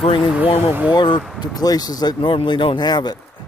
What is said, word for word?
bringing warmer water to places that normally don't have it.